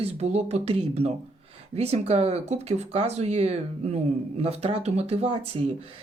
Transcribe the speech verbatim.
було потрібно. Вісімка кубків вказує ну, на втрату мотивації.